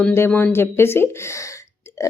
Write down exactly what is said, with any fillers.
ఉందేమో అని చెప్పేసి